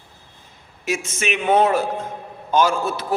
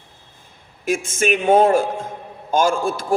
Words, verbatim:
इससे मोड़ और उत्कोच